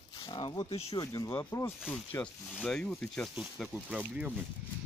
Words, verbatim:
А вот еще один вопрос, тоже часто задают, и часто вот такой проблемы.